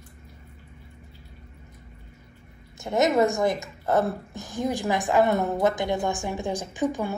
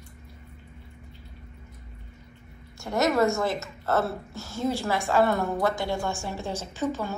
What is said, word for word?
Today was like a huge mess. I don't know what they did last night, but there was like poop on the